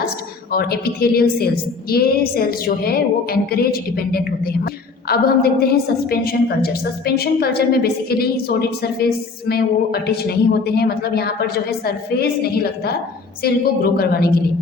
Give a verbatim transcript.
और epithelial cells, ये sales जो है वो एनकरेज डिपेंडेंट होते हैं। अब हम देखते हैं सस्पेंशन कल्चर। सस्पेंशन कल्चर में बेसिकली सॉलिड सरफेस में वो अटैच नहीं होते हैं, मतलब यहाँ पर जो है सरफेस नहीं लगता सेल को ग्रो करवाने के लिए।